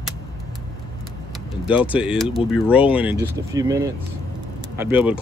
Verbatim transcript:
And Delta is will be rolling in just a few minutes. I'd be able to